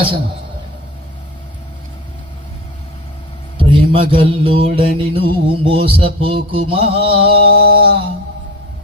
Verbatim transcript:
ప్రేమగల్లోడని నువ్వు మోసపోకుమా.